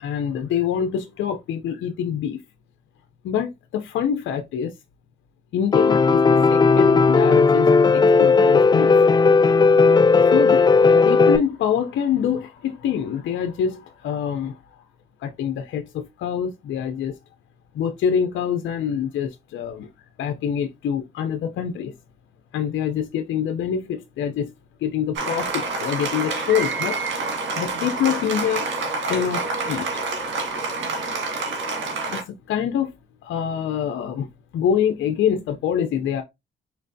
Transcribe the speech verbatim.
and they want to stop people eating beef. But the fun fact is, India is the second largest exporter of beef. So the people in power can do anything. They are just um, cutting the heads of cows. They are just butchering cows and just um, packing it to another countries, and they are just getting the benefits. They are just getting the profits. They are getting the food. But the people of India cannot eat. It's kind of uh, going against the policy they are